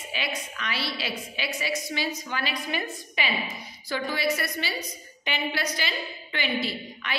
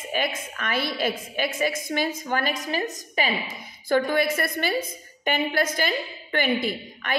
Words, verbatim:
x I x. X x means one x means ten. So two x's means ten plus ten, twenty. I